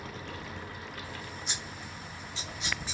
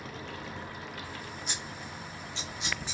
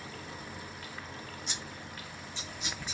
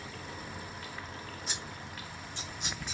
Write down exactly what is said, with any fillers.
(no speech)